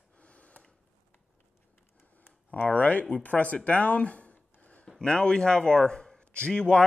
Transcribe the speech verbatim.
All right, we press it down. Now we have our G wire